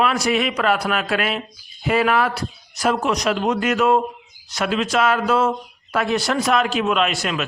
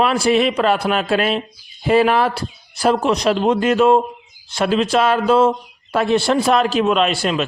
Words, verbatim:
भगवान से यही प्रार्थना करें, हे नाथ सबको सद्बुद्धि दो, सद्विचार दो, ताकि संसार की बुराई से बचें।